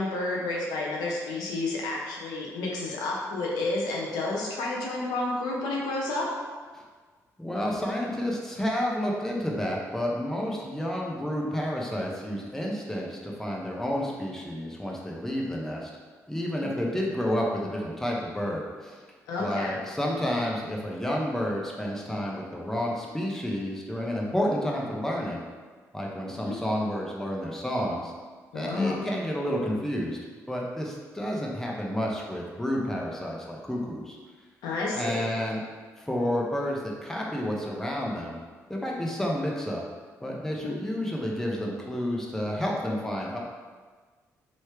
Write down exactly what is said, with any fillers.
bird raised by another species actually mixes up who it is and does try to join the wrong group when it grows up? Well, scientists have looked into that, but most young brood parasites use instincts to find their own species once they leave the nest, even if they did grow up with a different type of bird. Okay. Like sometimes, if a young bird spends time with the wrong species during an important time for learning, like when some songbirds learn their songs, then it can get a little confused. But this doesn't happen much with brood parasites like cuckoos. I see. And for birds that copy what's around them, there might be some mix-up, but nature usually gives them clues to help them find